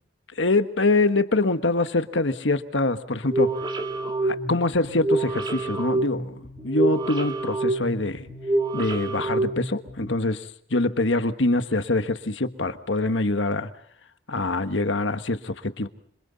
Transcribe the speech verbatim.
He, he- le he preguntado acerca de ciertas, por ejemplo, a- cómo hacer ciertos ejercicios, ¿no? Digo, yo tuve un proceso ahí de, de bajar de peso, entonces yo le pedía rutinas de hacer ejercicio para poderme ayudar a, a llegar a ciertos objetivos.